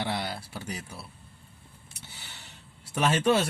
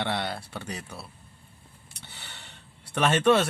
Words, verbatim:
seperti itu. Setelah itu